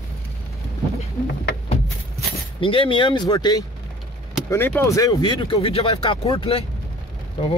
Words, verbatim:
Ninguém me ama, esgotei. Eu nem pausei o vídeo, porque o vídeo já vai ficar curto, né? Então vamos